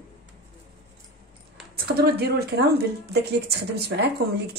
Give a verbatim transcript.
تقدروا ديروا الكرامبل داك اللي كنت خدمت معاكم اللي